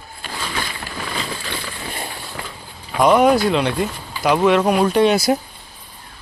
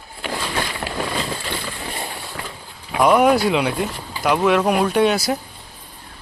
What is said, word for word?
হাওয়া হয়েছিল নাকি? তাবু এরকম উল্টে গেছে।